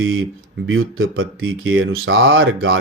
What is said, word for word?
व्युत्पत्ति के अनुसार